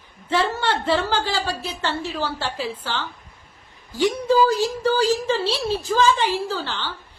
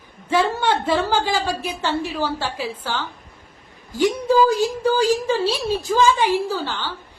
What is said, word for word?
ಧರ್ಮ ಧರ್ಮಗಳ ಬಗ್ಗೆ ತಂದಿಡುವಂತ ಕೆಲಸ. ಹಿಂದೂ ಹಿಂದೂ ಹಿಂದೂ ನೀನ್ ನಿಜವಾದ ಹಿಂದೂನಾ?